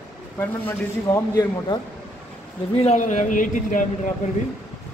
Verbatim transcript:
Permanent D C warm gear motor. The wheel are having eighteen diameter upper wheel.